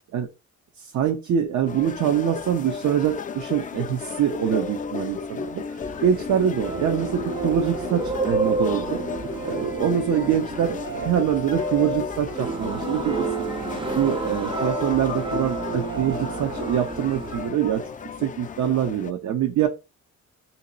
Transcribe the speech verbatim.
Yani sanki yani bunu çalmazsam dışlanacakmışım e, hissi oluyor büyük ihtimalle insana. Gençlerde de o. Yani mesela bir kıvırcık saç e, moda oldu. E, ondan sonra gençler hemen böyle kıvırcık saç yapmaya başladı. Biz bu e, kuaförlerde kuran e, kıvırcık saç yaptırmak için böyle ya çok yüksek miktarlar veriyorlar. Yani bir, bir